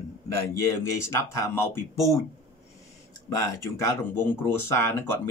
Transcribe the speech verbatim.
là về nghe đáp thà mau bị pui bà chúng cá rồng bông cua xa nó còn